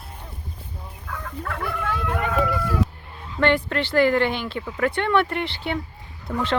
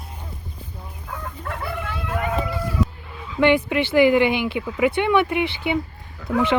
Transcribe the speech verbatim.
Ми прийшли, дорогенькі, попрацюємо трішки, тому що